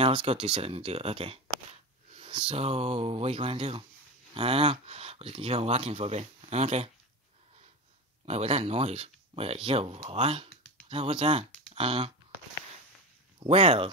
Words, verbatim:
Now let's go do something and do it. Okay. So, what do you want to do? I don't know. What have you been walking for, babe? Okay. Wait, what's that noise? Wait, yo, what? What's that? I don't know. Well.